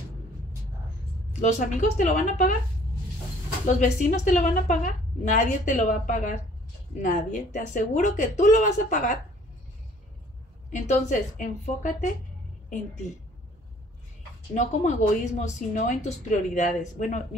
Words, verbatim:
¿Los amigos te lo van a pagar? ¿Los vecinos te lo van a pagar? Nadie te lo va a pagar. Nadie. Te aseguro que tú lo vas a pagar. Entonces, enfócate en ti. No como egoísmo, sino en tus prioridades. Bueno,